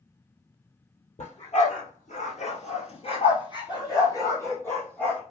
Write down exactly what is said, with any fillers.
(no speech)